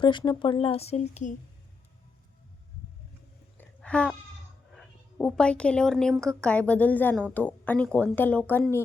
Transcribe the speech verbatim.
प्रश्न पडला असेल की हा उपाय केल्यावर नेमकं काय बदल जाणवतो आणि कोणत्या लोकांनी